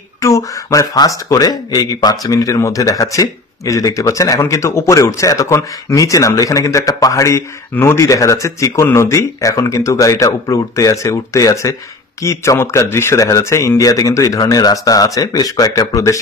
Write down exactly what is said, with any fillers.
একটু মানে ফাস্ট করে এই পাঁচ মিনিটের মধ্যে দেখাচ্ছি। এই যে দেখতে পাচ্ছেন এখন কিন্তু উপরে উঠছে, এতক্ষণ নিচে নামলো। এখানে কিন্তু একটা পাহাড়ি নদী দেখা যাচ্ছে, চিকন নদী। এখন কিন্তু গাড়িটা উপরে উঠতে আছে উঠতে আছে কি চমৎকার দৃশ্য দেখা যাচ্ছে। ইন্ডিয়াতে কিন্তু এই ধরনের রাস্তা আছে বেশ কয়েকটা প্রদেশে।